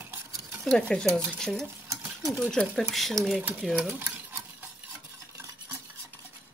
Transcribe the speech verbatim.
bırakacağız içine. Şimdi ocakta pişirmeye gidiyorum.